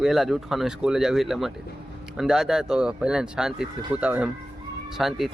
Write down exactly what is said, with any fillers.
વહેલા જ ઉઠવાનું સ્કૂલે જ આવી એટલા માટે. અને દાદા તો પહેલાં શાંતિથી સૂતા હોય એમ શાંતિથી